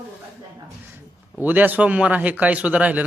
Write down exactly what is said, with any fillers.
उद्या सोमवार आहे, काही सुद्धा राहिलं